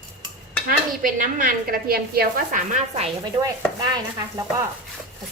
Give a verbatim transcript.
ถ้ามีเป็นน้ำมันกระเทียมเจียวก็สามารถใส่ไปด้วยได้นะคะแล้วก็ผ